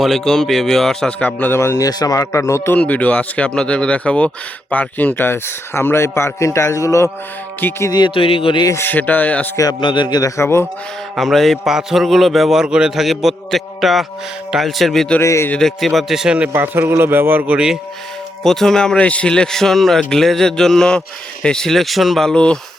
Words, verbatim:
আসসালামু আলাইকুম প্রিয় ভিউয়ার্স, আজকে আপনাদের মাঝে নিয়ে আসলাম আর একটা নতুন ভিডিও। আজকে আপনাদেরকে দেখাবো পার্কিং টাইলস। আমরা এই পার্কিং টাইলসগুলো কি কি দিয়ে তৈরি করি সেটা আজকে আপনাদেরকে দেখাবো। আমরা এই পাথরগুলো ব্যবহার করে থাকি প্রত্যেকটা টাইলসের ভিতরে। এই যে দেখতে পাচ্ছেন এই পাথরগুলো ব্যবহার করি। প্রথমে আমরা এই সিলেকশন গ্লেজের জন্য এই সিলেকশন বালু